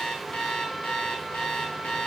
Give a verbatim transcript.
(no speech)